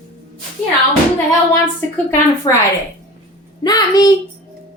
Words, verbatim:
You know, who the hell wants to cook on a Friday? Not me.